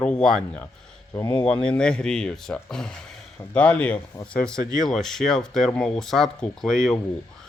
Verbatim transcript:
керування, тому вони не гріються. Далі оце все діло ще в термоусадку клейову.